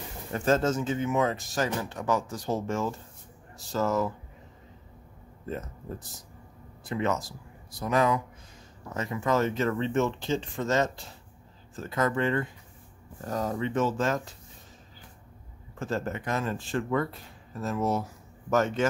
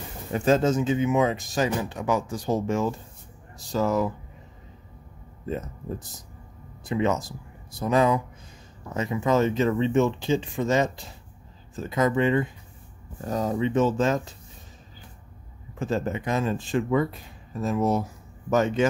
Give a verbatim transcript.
if that doesn't give you more excitement about this whole build. So yeah, it's, it's gonna be awesome. So now I can probably get a rebuild kit for that, for the carburetor, uh, rebuild that, put that back on, and it should work, and then we'll buy gas.